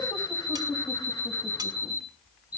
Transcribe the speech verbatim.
(no speech)